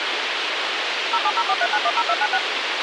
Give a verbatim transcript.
(no speech)